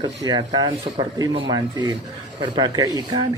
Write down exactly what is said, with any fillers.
kegiatan seperti memancing. Berbagai ikan